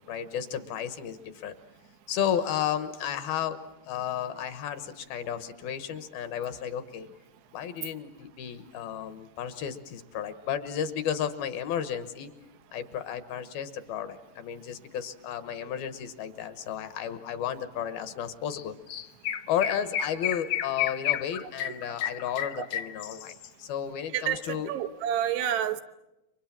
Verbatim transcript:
right? Just the pricing is different. So um, I have uh, I had such kind of situations, and I was like, okay, why didn't we um, purchase this product? But it's just because of my emergency. I, pr- I purchased the product. I mean, just because uh, my emergency is like that, so I, I I want the product as soon as possible, or else I will uh, you know wait, and uh, I will order the thing in online. So when it Yeah, comes that's to true. Uh, yeah,